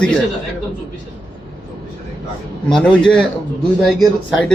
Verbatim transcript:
মানে ওই যে দুই বাইকের সাইডে